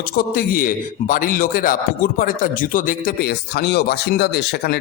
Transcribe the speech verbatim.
খোঁজ করতে গিয়ে বাড়ির লোকেরা পুকুর পাড়ে তার জুতো দেখতে পেয়ে স্থানীয় বাসিন্দাদের সেখানে